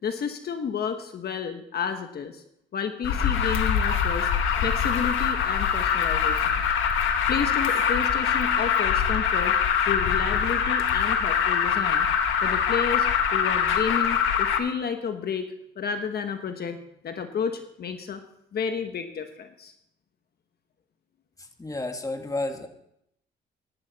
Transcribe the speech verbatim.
The system works well as it is, while P C gaming offers flexibility and personalization. Playsta- PlayStation offers comfort through reliability and thoughtful design for the players who want gaming to feel like a break rather than a project. That approach makes a very big difference. Yeah, so it was